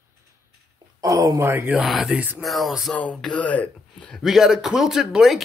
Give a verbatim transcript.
Oh my God, they smell so good. We got a quilted blanket.